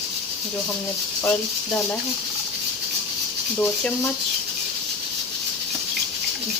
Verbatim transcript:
जो हमने पल्स डाला है, दो चम्मच